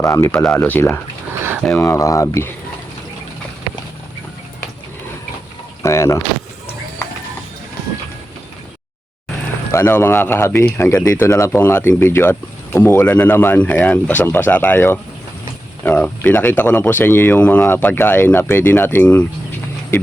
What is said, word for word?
Marami palalo sila. Ay mga kahabi. Ayan o. Paano mga kahabi? Hanggang dito na lang po ang ating video at umuulan na naman. Ayan, basang-basa tayo. Uh, pinakita ko na po sa inyo yung mga pagkain na pwede nating